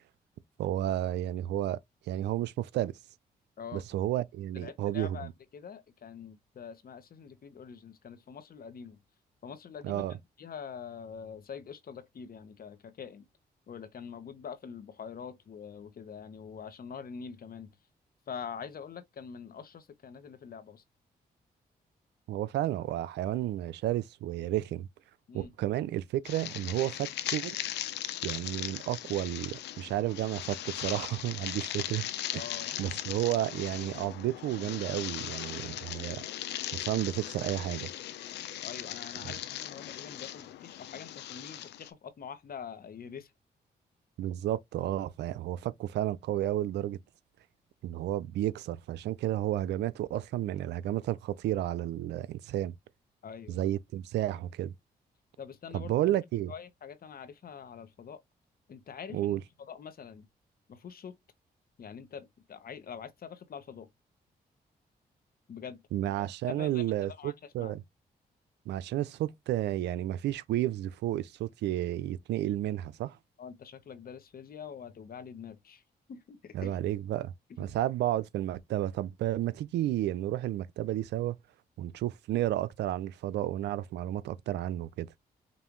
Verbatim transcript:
هو يعني هو يعني هو مش مفترس، اه. بس هو يعني لعبت هو لعبة بيهجم. قبل كده كانت اسمها اساسنز كريد اوريجينز، كانت في مصر القديمة. فمصر القديمة كان اه. فيها سيد قشطة ده كتير يعني ك- ككائن، ولا كان موجود بقى في البحيرات و- وكده يعني، وعشان نهر النيل كمان. فعايز اقول لك كان من اشرس الكائنات اللي في اللعبة اصلا. هو فعلا هو حيوان شرس ورخم. مم. وكمان الفكرة ان هو فكه يعني من اقوى ال- مش عارف جمع فك بصراحة ما عنديش فكرة. اه. بس هو يعني عضته جامدة قوي، يعني هي حرفيا بتكسر اي حاجة. ايوه، انا انا عارف كمان ان هو تقريبا بياكل بطيخ او حاجة، انت ترمي له البطيخة في قطمة واحدة يهرسها. بالظبط اه، فهو فكه فعلا قوي قوي لدرجة ان هو بيكسر. فعشان كده هو هجماته اصلا من الهجمات الخطيرة على الانسان، ايوه. زي التمساح وكده. طب استنى طب برضه بقول لك ايه. شوية حاجات أنا عارفها على الفضاء. أنت عارف إن قول. الفضاء مثلا ما فيهوش صوت؟ يعني أنت أنت عاي... لو عايز تصرخ اطلع الفضاء، بجد. ما عشان صرخ زي ما أنت بقى ما الصوت، حدش هيسمعك. ما عشان الصوت يعني ما فيش ويفز فوق الصوت ي- يتنقل منها، صح؟ أه، أنت شكلك دارس فيزياء وهتوجع لي دماغي. عيب عليك بقى، انا ساعات بقعد في المكتبة. طب ما تيجي نروح المكتبة دي سوا ونشوف، نقرا اكتر عن الفضاء ونعرف معلومات اكتر عنه كده.